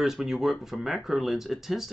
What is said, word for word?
Whereas when you work with a macro lens, it tends to